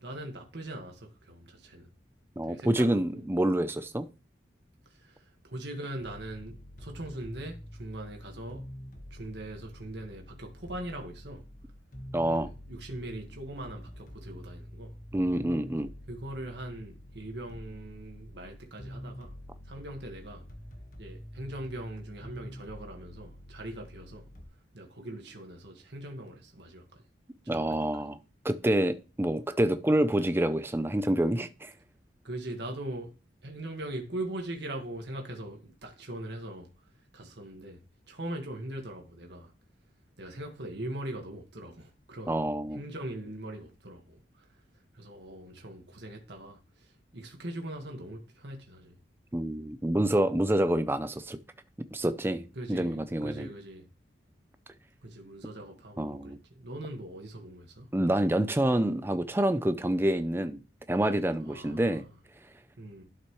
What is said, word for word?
나는 나쁘진 않았어 그 경험 자체는. 어, 되게 생각 보직은 뭘로 했었어? 보직은 나는 서총수인데 중간에 가서 중대에서 중대 내 박격 포반이라고 있어. 그 어, 육십 밀리미터 조그마한 박격포 들고 다니는 거. 음, 음, 음. 그거를 한 일병 말 때까지 하다가 상병 때 내가 이제 행정병 중에 한 명이 전역을 하면서 자리가 비어서 내가 거기로 지원해서 행정병을 했어 마지막까지 전역할 때까지. 어, 그때, 뭐, 그때도 꿀보직이라고 했었나, 행정병이? 그지 나도 행정병이 꿀보직이라고 생각해서 딱 지원을 해서 갔었는데 처음엔 좀 힘들더라고. 내가 내가 생각보다 일머리가 너무 없더라고. 그런 어, 행정 일머리가 없더라고. 그래서 어, 엄청 고생했다가 익숙해지고 나선 너무 편했지 사실. 음, 문서, 문서 작업이 많았었을, 었지 행정병 그지 같은 그지 경우에는. 그지 그지 문서 작업하고 어, 그랬지. 너는 뭐 어디서 공부했어? 나는 연천하고 철원 그 경계에 있는 대말이라는 곳인데, 아, 음,